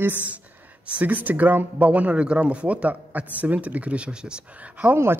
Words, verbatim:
is sixty grams by one hundred grams of water at seventy degrees Celsius. How much